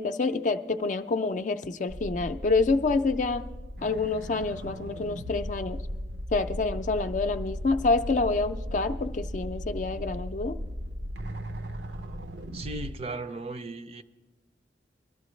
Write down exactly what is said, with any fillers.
y te, te ponían como un ejercicio al final, pero eso fue hace ya algunos años, más o menos unos tres años. ¿Será que estaríamos hablando de la misma? ¿Sabes que la voy a buscar? Porque sí me sería de gran ayuda. Sí, claro, ¿no? Y,